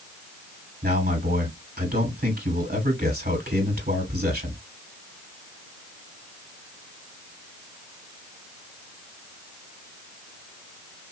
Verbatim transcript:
Now, my boy, I don't think you will ever guess how it came into our possession.